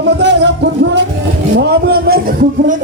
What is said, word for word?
มาได้ครับคุณผู้เล่นพอเมื่อเล่นกับคุณผู้เล่น